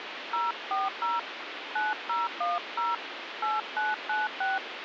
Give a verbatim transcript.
(no speech)